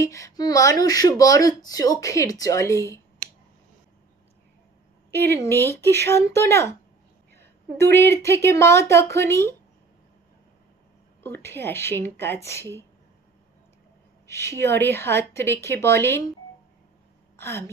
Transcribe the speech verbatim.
মানুষ বড় চোখের জলে। এর নেই কি সান্ত্বনা? দূরের থেকে মা তখনই উঠে আসেন কাছে, শিয়রে হাত রেখে বলেন, আমি